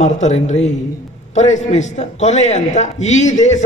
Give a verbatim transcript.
ಮಾಡ್ತಾರೇನ್ರಿ? ಪರೇಶ್ ಮೇಸ್ತ ಕೊಲೆ ಅಂತ ಈ ದೇಶ